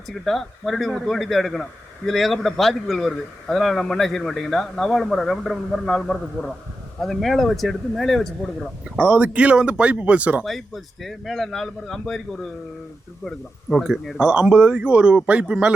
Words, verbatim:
வச்சுக்கிட்டா மறுபடியும் தோண்டி தான் எடுக்கணும். இதில் ஏகப்பட்ட பாதிப்புகள் வருது. அதனால் நம்ம என்ன செய்ய மாட்டேங்கன்னா நவால் மரம் ரெண்டு ரெண்டு மரம் நாலு மரத்துக்கு போடுறோம். அது மேலே வச்சு எடுத்து மேலே வச்சு போட்டுக்கிறோம். அதாவது கீழே வந்து பைப்பு பதிச்சிடும். பைப் வச்சுட்டு மேலே நாலு மரம் ஐம்பது அடிக்கு ஒரு ட்ரிப் எடுக்கிறோம். ஓகே, ஐம்பது அடிக்கு ஒரு பைப்பு மேலே